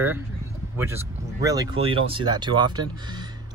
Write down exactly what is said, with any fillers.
which is really cool. You don't see that too often.